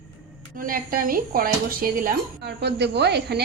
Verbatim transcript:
নুন একটা আমি কড়াই বসিয়ে দিলাম। তারপর দেব এখানে